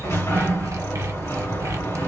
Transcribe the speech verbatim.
(no speech)